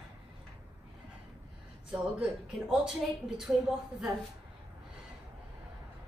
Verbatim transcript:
So good. You can alternate in between both of them.